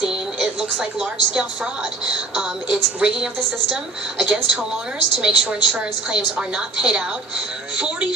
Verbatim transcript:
It looks like large-scale fraud. Um, it's rigging of the system against homeowners to make sure insurance claims are not paid out. forty